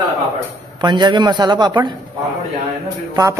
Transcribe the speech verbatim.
पंजाबी मसाला पापड़ पापड़ यहाँ है ना पापड़